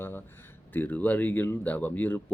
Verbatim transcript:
திருவருகில் தவம் இருப்போம்